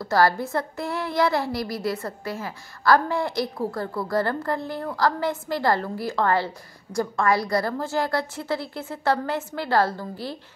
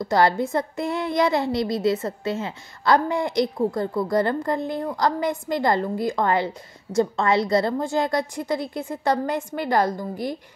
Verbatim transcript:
उतार भी सकते हैं या रहने भी दे सकते हैं। अब मैं एक कुकर को गरम कर ली हूँ। अब मैं इसमें डालूँगी ऑयल। जब ऑयल गरम हो जाएगा अच्छी तरीके से तब मैं इसमें डाल दूँगी